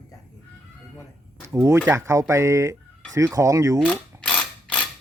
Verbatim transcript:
โอ้จากเขาไปซื้อของอยู่